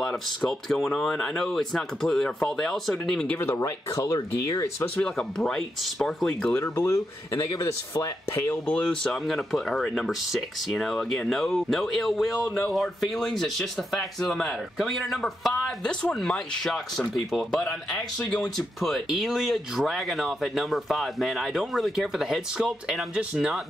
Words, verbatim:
a lot of sculpt going on. I know it's not completely her fault. They also didn't even give her the right color gear. It's supposed to be like a bright, sparkly glitter blue, and they gave her this flat, pale blue, so I'm going to put her at number six. You know, again, no, no ill will, no hard feelings. It's just the facts of the matter. Coming in at number five, this one might shock some people, but I'm actually going to put Ilya Dragunov at number five, man. I don't really care for the head sculpt, and I'm just not